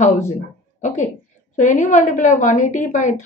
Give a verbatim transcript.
thousand. Okay. So when you multiply one eighty by